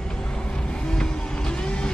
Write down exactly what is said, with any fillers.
(no speech)